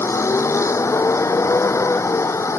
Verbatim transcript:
(no speech)